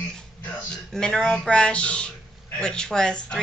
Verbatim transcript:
mineral brush, which was three